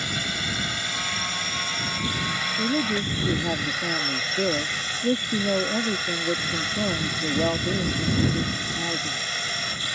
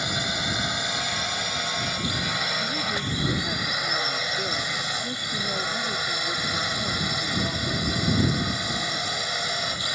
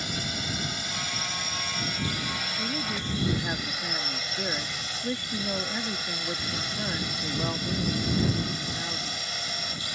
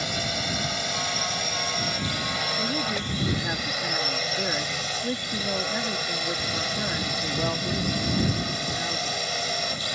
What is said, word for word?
Religious who have the family spirit wish to know everything which concerns the well-being of the distant rising.